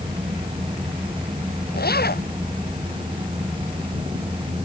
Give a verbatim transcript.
(no speech)